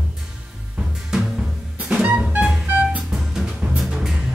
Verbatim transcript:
(no speech)